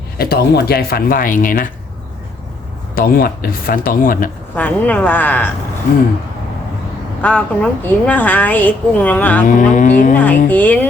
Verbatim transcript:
ไอ้ต่องวดยายฝันว่ายังไงนะต่องวดฝันต่องวดน่ะฝันว่าอืมเอาขนมจีนมาให้กุ้งมาเอาขนมจีนมาให้กิน